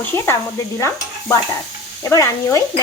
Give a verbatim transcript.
বসিয়ে তার মধ্যে দিলাম বাটার। এবার আমি ওই